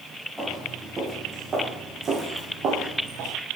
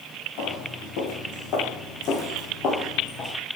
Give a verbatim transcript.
(no speech)